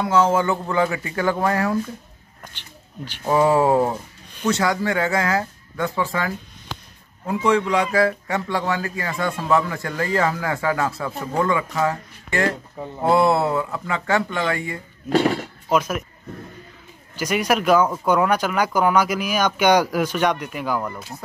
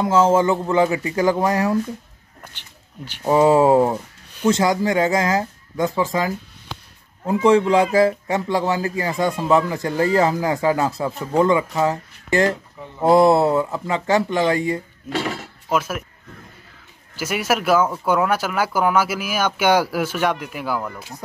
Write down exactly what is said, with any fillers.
हम गाँव वालों को बुला कर टीके लगवाए हैं उनके। अच्छा। और कुछ आदमी रह गए हैं दस परसेंट, उनको भी बुला कर कैंप लगवाने की ऐसा संभावना चल रही है। हमने ऐसा डॉक्टर साहब से बोल रखा है ये, और अपना कैंप लगाइए। और सर जैसे कि सर गाँव कोरोना चल रहा है, कोरोना के लिए आप क्या सुझाव देते हैं गाँव वालों को?